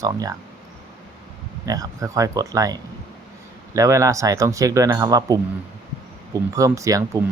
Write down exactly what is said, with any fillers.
สองอย่างเนี่ยครับค่อยๆกดไล่แล้วเวลาใส่ต้องเช็คด้วยนะครับว่าปุ่มปุ่มเพิ่มเสียงปุ่ม